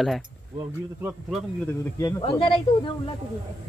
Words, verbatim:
है वो गिरते तुरंत तुरंत गिरते देखिए ना अंदर आई तो उधर उल्ला तो